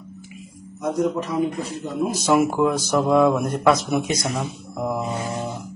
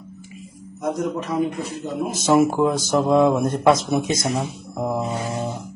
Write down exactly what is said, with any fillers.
आज पठाउने कोसिस गर्नु। संघको सभा भनेपछि पासपोर्टमा के छ नाम?